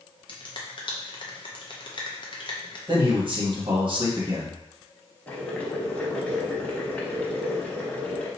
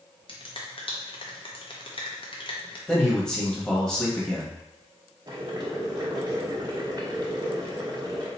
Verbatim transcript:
Then he would seem to fall asleep again.